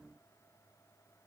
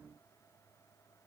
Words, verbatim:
(no speech)